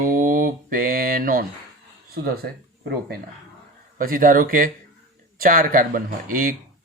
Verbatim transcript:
Propanone શું થશે? Propanone. પછી ધારો કે ચાર કાર્બન હોય, એક